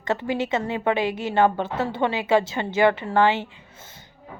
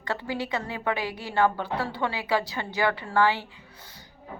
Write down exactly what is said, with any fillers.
दिक्कत भी नहीं करनी पड़ेगी, ना बर्तन धोने का झंझट, ना ही